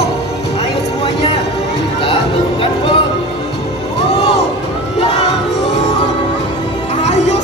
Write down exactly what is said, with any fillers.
Ayo semuanya, kita turunkan bom.